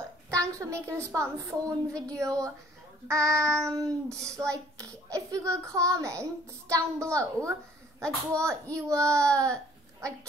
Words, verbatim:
thanks for making a Spartan phone video. And like, if you could comment down below, like what you were like